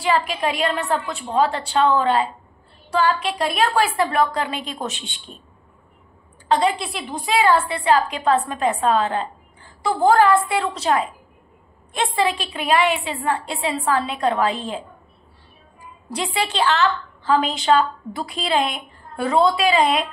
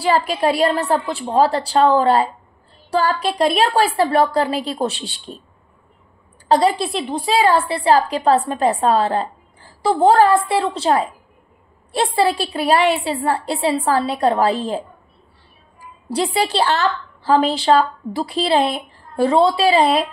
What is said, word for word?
आपके करियर में सब कुछ बहुत अच्छा हो रहा है, तो आपके करियर को इसने ब्लॉक करने की कोशिश की। अगर किसी दूसरे रास्ते से आपके पास में पैसा आ रहा है तो वो रास्ते रुक जाए। इस तरह की क्रियाएं इस इस इंसान ने करवाई है, जिससे कि आप हमेशा दुखी रहें, रोते रहें।